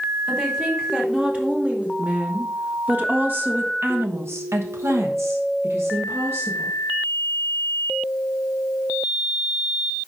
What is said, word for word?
And they think that not only with men, but also with animals and plants, it is impossible.